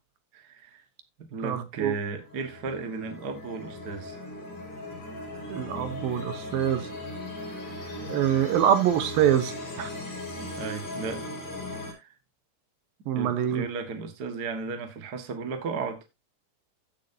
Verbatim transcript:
يقول لك طب آه، ايه الفرق بين الاب والاستاذ؟ الأب والأستاذ. آه الأب أستاذ. اي لا. أمال إيه؟ يقول لك الاستاذ يعني دايما في الحصه بيقول لك اقعد.